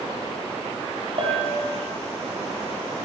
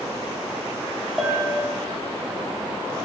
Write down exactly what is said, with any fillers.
(no speech)